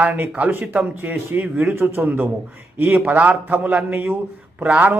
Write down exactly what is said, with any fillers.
దానిని కలుషితం చేసి విడుచుచుందుము. ఈ పదార్థములన్నీయు ప్రాణు